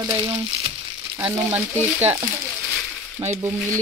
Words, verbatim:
Ada yung ano mantika. May bumili.